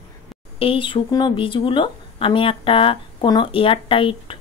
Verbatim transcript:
এই শুকনো বীজগুলো আমি একটা কোনো এয়ারটাইট